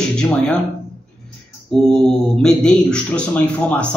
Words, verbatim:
De manhã, o Medeiros trouxe uma informação